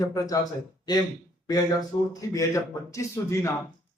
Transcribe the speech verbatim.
chapter ચાલશે એમ બે હજાર સોળ થી બે હજાર પચીસ સુધીના